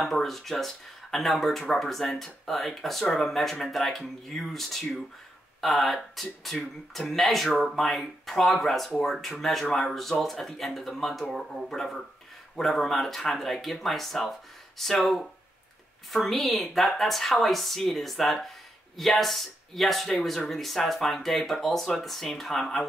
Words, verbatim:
number is just a number to represent like a sort of a measurement that I can use to uh, to to to measure my progress or to measure my results at the end of the month or or whatever whatever amount of time that I give myself. So for me, that that's how I see it. Is that yes, yesterday was a really satisfying day, but also at the same time, I